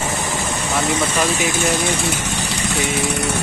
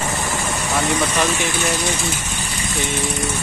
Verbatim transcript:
हाली मत्था भी टेक लिया जी असीं ते